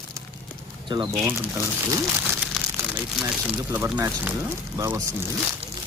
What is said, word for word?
చాలా బాగుంటుంది colours, light matching, flower matching బాగా వస్తుంది.